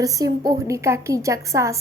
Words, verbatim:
bersimpuh di kaki jaksa